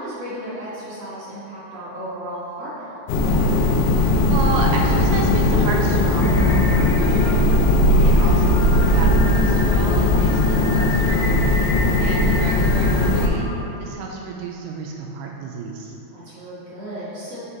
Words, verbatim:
How does regular exercise impact our overall heart health? Well, exercise makes the heart stronger. It also improves fat cholesterol, increases cholesterol, and irregular heartbeat. This helps reduce the risk of heart disease. That's really good. So